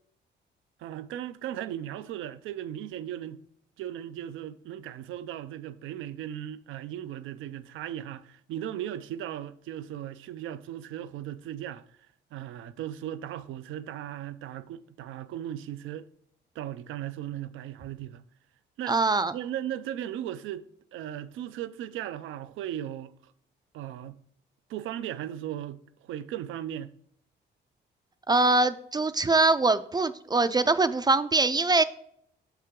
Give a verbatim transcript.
啊，刚刚才你描述的这个明显就能就能就是说能感受到这个北美跟呃英国的这个差异哈。你都没有提到，就是说需不需要租车或者自驾啊、都是说打火车、搭搭公搭公共汽车到你刚才说的那个白崖的地方。那呃，那那那这边如果是呃租车自驾的话，会有呃不方便，还是说会更方便？呃，租车我不，我觉得会不方便，因为